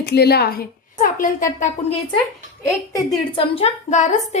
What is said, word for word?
घेतलेला आहे. आपल्याला त्यात टाकून घ्यायचंय एक ते दीड चमचा गारच तेल.